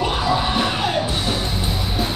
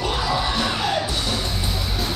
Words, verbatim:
(no speech)